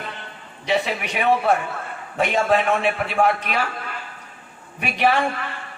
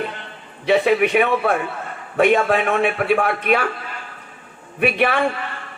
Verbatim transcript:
जैसे विषयों पर भैया बहनों ने प्रतिभाग किया। विज्ञान